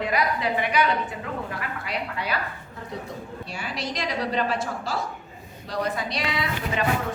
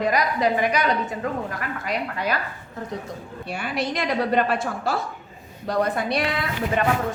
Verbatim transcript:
dan mereka lebih cenderung menggunakan pakaian-pakaian tertutup. Ya, nah ini ada beberapa contoh bahwasannya beberapa perusahaan